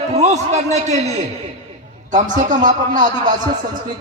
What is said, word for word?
proof करने के लिए कम से कम आप अपना आदिवासी संस्कृति